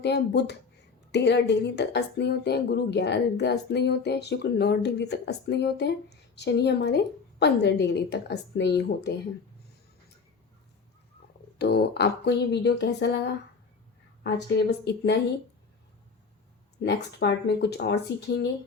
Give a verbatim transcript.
हैं, बुध तेरह डिग्री तक अस्त नहीं होते हैं, गुरु ग्यारह डिग्री अस्त नहीं होते हैं, शुक्र नौ डिग्री तक अस्त नहीं होते हैं, शनि हमारे पंद्रह डिग्री तक अस्त नहीं होते हैं। तो आपको ये वीडियो कैसा लगा? आज के लिए बस इतना ही। नेक्स्ट पार्ट में कुछ और सीखेंगे।